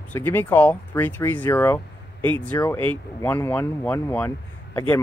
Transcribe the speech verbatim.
So give me a call, three three zero, eight zero eight, one one one one. Again,